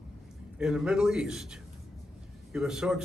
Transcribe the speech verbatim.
in the Middle East. He was so